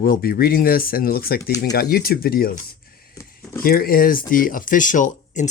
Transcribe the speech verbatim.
We'll be reading this, and it looks like they even got YouTube videos. Here is the official